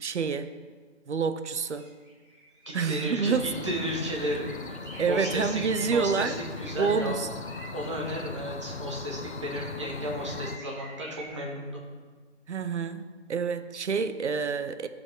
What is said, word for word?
şeyi, vlogcusu. Kitleri, ülke, ülkeleri. Evet, hem geziyorlar. Bonus. Onu öneririm, evet. Hosteslik, benim yengem hosteslik zamanında çok memnundu. Hı hı. Evet, şey... E,